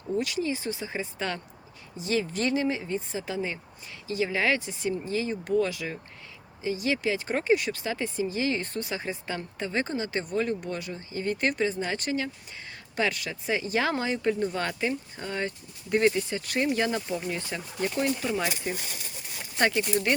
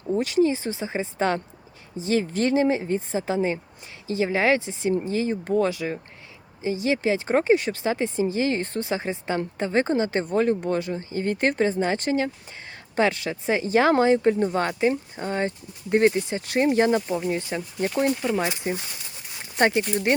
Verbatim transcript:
Учні Ісуса Христа є вільними від сатани і являються сім'єю Божою. Є п'ять кроків, щоб стати сім'єю Ісуса Христа та виконати волю Божу і війти в призначення. Перше, це я маю пильнувати, дивитися, чим я наповнююся, якою інформацією. Так як людина